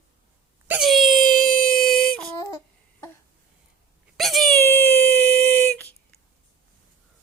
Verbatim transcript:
Bicik. Bicik.